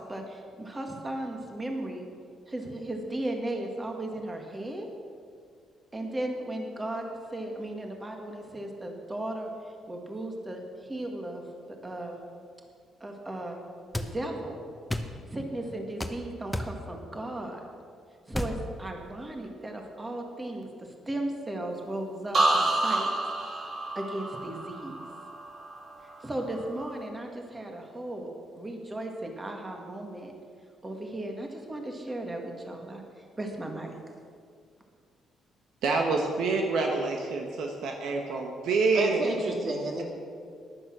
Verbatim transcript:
but her son's memory, his, his D N A is always in her head. And then when God said, I mean, in the Bible, when it says the daughter will bruise the heel of, uh, of uh, the devil, sickness and disease don't come from God. So it's ironic that of all things, the stem cells rose up to fight against disease. So this morning, I just had a whole rejoicing aha moment over here, and I just wanted to share that with y'all. I rest my mic. That was big revelation, Sister April. Big. That's interesting, isn't it?